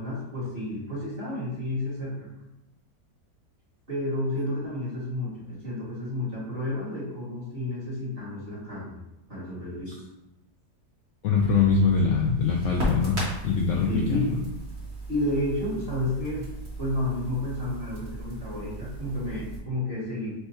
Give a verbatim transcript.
Más, pues sí, pues sí está bien, sí se acerca. Pero siento que también eso es mucho, siento que eso es mucha prueba de cómo sí necesitamos la carne para sobrevivir. Una prueba mismo de la, de la falta, ¿no? Intentar Sí, replicarlo. y, y de hecho, ¿sabes qué? Pues ahora mismo pensando en algo que se comentaba ahorita, como que me, como que seguí